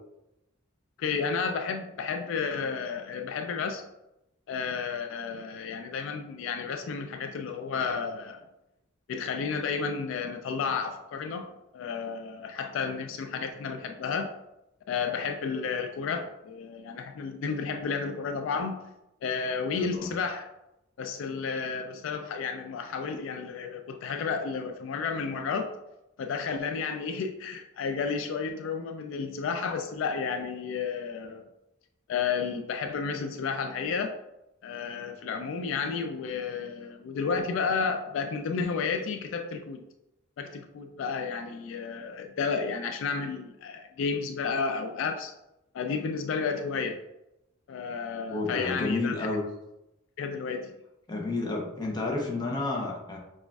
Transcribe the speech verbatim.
اوكي، انا بحب بحب آه، بحب الرسم. آه، يعني دايما، يعني الرسم من الحاجات اللي هو بتخلينا دايما نطلع افكارنا، آه، حتى نرسم حاجات احنا بنحبها. آه، بحب ال- الكوره، آه، يعني احنا الاثنين بنحب لعب الكوره طبعا. آه، والسباحه. بس ال- بسبب ح- يعني ما حاول يعني كنت هغرق ل- في مره من المرات، فده خلاني يعني ايه جالي شويه تروما من السباحه. بس لا يعني آه، آه، بحب امارس السباحه الحقيقه، آه، في العموم يعني. و... ودلوقتي بقى بقت من ضمن هواياتي كتابة الكود. بكتب كود بقى يعني، آه، ده يعني عشان اعمل جيمز بقى او ابس. دي بالنسبة لي بقت هواية. آه، وده فيعني ده جميل الحاجات قوي. اللي فيها دلوقتي. جميل قوي. انت عارف ان انا